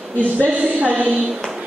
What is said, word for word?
is basically